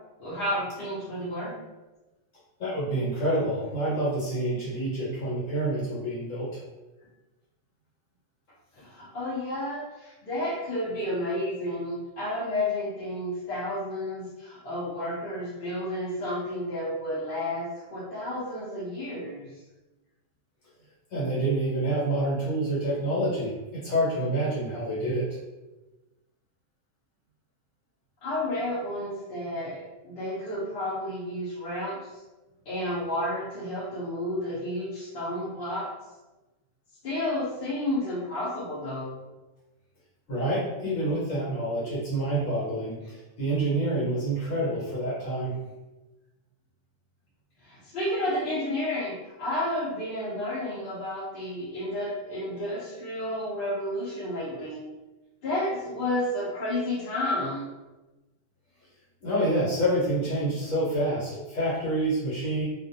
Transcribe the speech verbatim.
how things really were. That would be incredible. I'd love to see ancient Egypt when the pyramids were being built. Oh yeah, that could be amazing. I imagine things, thousands of workers building something that would last for thousands of years. And they didn't even have modern tools or technology. It's hard to imagine how they did it. I read once that they could probably use ramps and water to help them move the huge stone blocks. Still seems impossible though. Right? Even with that knowledge, it's mind boggling. The engineering was incredible for that time. Speaking of the engineering, I've been learning about the indu- industrial revolution lately. That was a crazy time. Oh, yes, everything changed so fast. Factories, machines,